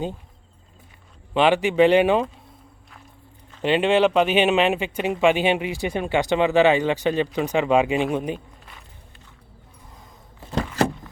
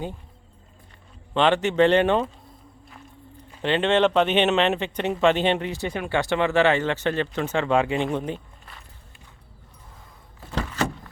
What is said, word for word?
Maruti Baleno రెండు వేల పదిహేను మ్యానుఫ్యాక్చరింగ్, పదిహేను రిజిస్ట్రేషన్, కస్టమర్ ధర ఐదు లక్షలు చెప్తుంది సార్, బార్గెనింగ్ ఉంది.